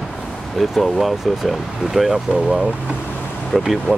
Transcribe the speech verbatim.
Wait for a while first and to dry up for a while. Probably one